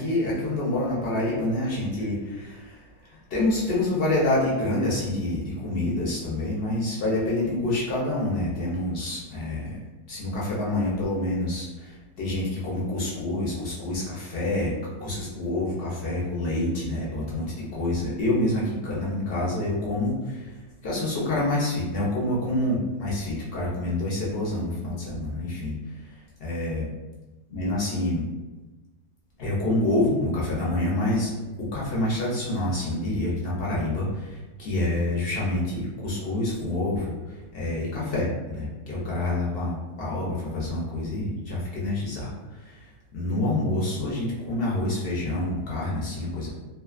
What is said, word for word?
Aqui, aqui onde eu moro na Paraíba, né, a gente temos, temos uma variedade grande assim, de, de comidas também, mas vai depender do gosto de cada um, né? Temos, é, se no café da manhã pelo menos, tem gente que come cuscuz, cuscuz, café, cuscuz com ovo, café com leite, né? Bota um monte de coisa. Eu mesmo aqui em ca- em casa, eu como, porque assim, eu sou o cara mais fit, né? Eu como, eu como mais fit, o cara comendo dois cebolzão no final de semana, enfim. É, mesmo assim, eu como ovo no café da manhã, mas o café mais tradicional, assim, eu diria aqui na Paraíba, que é justamente cuscuz com ovo é, e café, né? Que é o cara vai lá pra, pra obra, vai fazer uma coisa e já fica energizado. No almoço, a gente come arroz, feijão, carne, assim, coisa